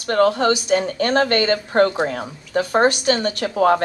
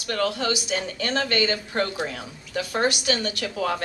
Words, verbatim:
Hospital hosts an innovative program, the first in the Chippewa Valley.